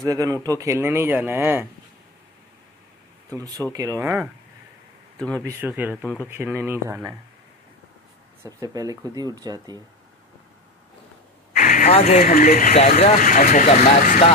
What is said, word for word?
गगन उठो, खेलने नहीं जाना है। तुम सो के रहो। हाँ, तुम अभी सो के रहो, तुमको खेलने नहीं जाना है। सबसे पहले खुद ही उठ जाती है। आ गए हम लोग टाइग्रा, अब होगा मैच स्टार्ट।